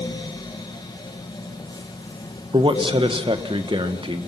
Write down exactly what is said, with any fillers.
For what satisfactory guarantee?